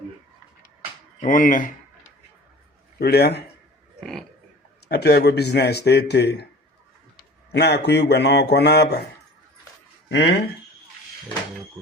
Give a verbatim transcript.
One, Julia, I tell you business, stay. Now, could you go now, Conaba? Hmm?